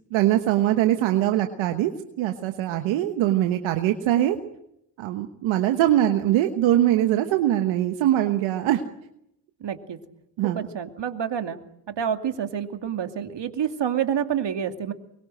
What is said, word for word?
त्यांना संवादाने सांगावं लागतं आधीच, की असं-असं आहे, दोन महिने टार्गेट्स आहेत. अ, मला जमणार नाही म्हणजे दोन महिने जरा जमणार नाही, सांभाळून घ्या. नक्कीच. हां. खूपच छान. मग बघा ना, आता ऑफिस असेल, कुटुंब असेल, यातली संवेदना पण वेगळी असते.